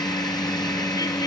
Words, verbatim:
(no speech)